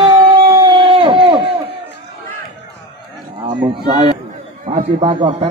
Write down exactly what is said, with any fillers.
Namun saya masih bagus.